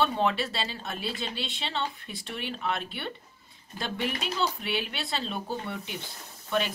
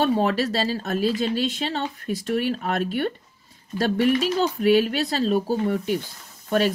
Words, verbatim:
more modest than an earlier generation of historians argued. The building of railways and locomotives, for example,